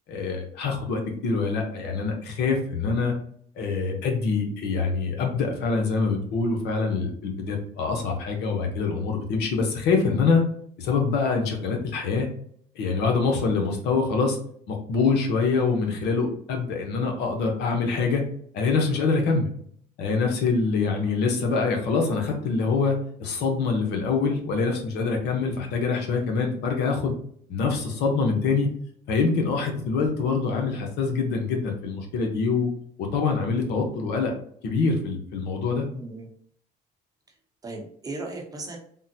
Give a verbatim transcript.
آآ هاخد وقت كتير والّا لأ؟ يعني أنا خايف إن أنا آآ أدّي يعني أبدأ فعلًا زي ما بتقول، وفعلًا ال البداية بتبقى أصعب حاجة وبعد كده الأمور بتمشي، بس خايف إن أنا بسبب بقى انشغالات الحياة، يعني بعد ما أوصل لمستوى خلاص مقبول شوية ومن خلاله أبدأ إن أنا أقدر أعمل حاجة، ألاقي نفسي مش قادر أكمّل، ألاقي نفسي اللي يعني لسه بقى خلاص أنا خدت اللي هو الصدمة اللي في الأول، وألاقي نفسي مش قادر أكمّل، فاحتاج أريّح شوية كمان، فارجع آخد نفس الصدمة من تاني. فيمكن آه، حتّة الوقت برضه عامل حساس جدًا، جدًا في المشكلة دي، و وطبعًا عامل لي توتر وقلق كبير في ال في الموضوع ده. إمم. طيب إيه رأيك مثلًا